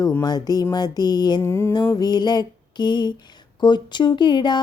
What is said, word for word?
മതി മതി എന്നു വിലക്കി കൊച്ചുകിടാ